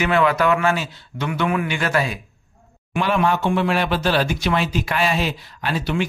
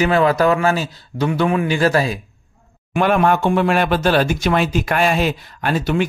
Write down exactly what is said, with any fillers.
वातावरणाने दुमदुमून निघत आहे। तुम्हाला महाकुंभ मेळ्याबद्दल अधिकची माहिती काय आहे आणि तुम्ही